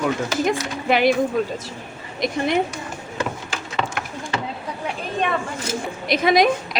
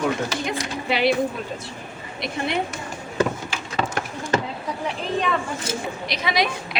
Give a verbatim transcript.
Voltage, ঠিক আছে, variable voltage. এখানে এখানে